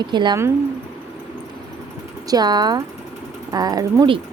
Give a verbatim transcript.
খেলাম চা আর মুড়ি।